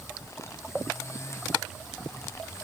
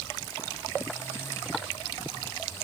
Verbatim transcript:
(no speech)